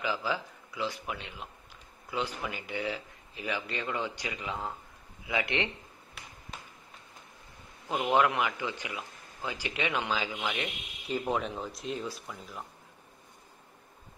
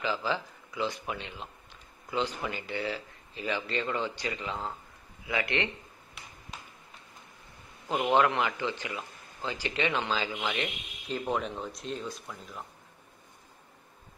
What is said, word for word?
லேப்டாப்பை க்ளோஸ் பண்ணிடலாம். க்ளோஸ் பண்ணிவிட்டு இது அப்படியே கூட வச்சிருக்கலாம், இல்லாட்டி ஒரு ஓரமாக அட்டு வச்சிடலாம். வச்சுட்டு நம்ம இது மாதிரி கீபோர்டு இங்கே வச்சு யூஸ் பண்ணிக்கலாம்.